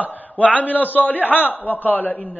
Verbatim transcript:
وعمل صالحا وقال إن